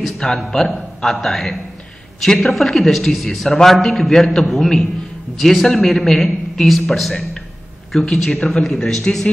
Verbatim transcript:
स्थान पर आता है। क्षेत्रफल की दृष्टि से सर्वाधिक व्यर्थ भूमि जैसलमेर में है तीस परसेंट, क्योंकि क्षेत्रफल की दृष्टि से